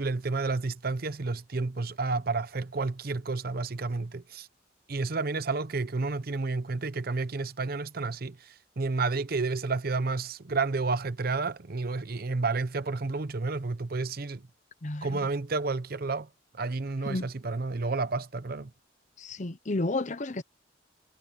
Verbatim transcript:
el tema de las distancias y los tiempos ah, para hacer cualquier cosa, básicamente. Y eso también es algo que, que uno no tiene muy en cuenta y que cambia aquí en España no es tan así. Ni en Madrid, que debe ser la ciudad más grande o ajetreada, ni y en Valencia, por ejemplo, mucho menos, porque tú puedes ir Claro. cómodamente a cualquier lado. Allí no es Mm, así para nada. Y luego la pasta, claro. sí. Y luego otra cosa que